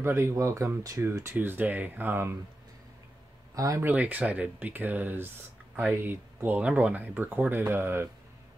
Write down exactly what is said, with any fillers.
Everybody, welcome to Tuesday. Um, I'm really excited because I, well, number one, I recorded a